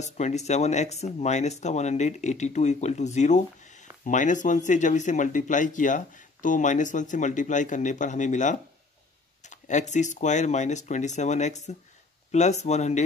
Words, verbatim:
Twenty seven x minus का one hundred eighty two equal to zero. Minus one से जब इसे multiply किया तो माइनस वन से मल्टीप्लाई करने पर हमें मिला x square minus twenty seven x plus one hundred